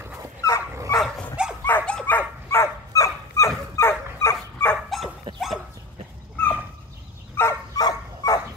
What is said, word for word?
(no speech)